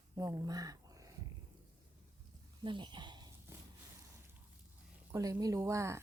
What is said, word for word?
งงมากนั่นแหละก็เลยไม่รู้ว่า